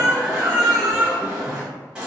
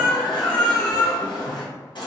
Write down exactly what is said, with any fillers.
(no speech)